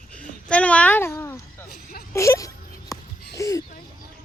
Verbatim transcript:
తను వాడా